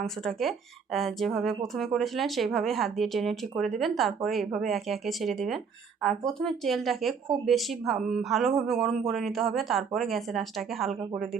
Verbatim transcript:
মাংসটাকে যেভাবে প্রথমে করেছিলেন সেইভাবে হাত দিয়ে টেনে ঠিক করে দেবেন। তারপরে এইভাবে একে একে ছেড়ে দেবেন। আর প্রথমে তেলটাকে খুব বেশি ভালোভাবে গরম করে নিতে হবে, তারপরে গ্যাসের আঁচটাকে হালকা করে দিলে